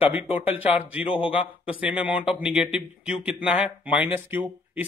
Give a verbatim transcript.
तभी total charge zero होगा। तो same amount of negative Q कितना है, माइनस क्यू।